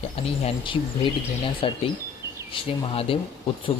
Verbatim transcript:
आणि ह्यांची भेट घेण्यासाठी श्री महादेव उत्सुक